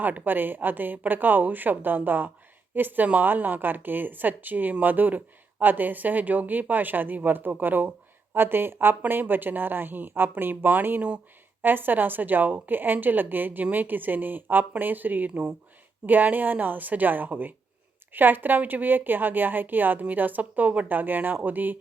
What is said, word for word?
ਹਟ ਭਰੇ ਅਤੇ ਭੜਕਾਊ ਸ਼ਬਦਾਂ ਦਾ ਇਸਤੇਮਾਲ ਨਾ ਕਰਕੇ ਸੱਚੀ, ਮਧੁਰ ਅਤੇ ਸਹਿਯੋਗੀ ਭਾਸ਼ਾ ਦੀ ਵਰਤੋਂ ਕਰੋ ਅਤੇ ਆਪਣੇ ਬਚਨਾਂ ਰਾਹੀਂ ਆਪਣੀ ਬਾਣੀ ਨੂੰ ਇਸ ਤਰ੍ਹਾਂ ਸਜਾਓ ਕਿ ਇੰਝ ਲੱਗੇ ਜਿਵੇਂ ਕਿਸੇ ਨੇ ਆਪਣੇ ਸਰੀਰ ਨੂੰ ਗਹਿਣਿਆਂ ਨਾਲ ਸਜਾਇਆ ਹੋਵੇ। ਸ਼ਾਸਤਰਾਂ ਵਿੱਚ ਵੀ ਇਹ ਕਿਹਾ ਗਿਆ ਹੈ ਕਿ ਆਦਮੀ ਦਾ ਸਭ ਤੋਂ ਵੱਡਾ ਗਹਿਣਾ ਉਹਦੀ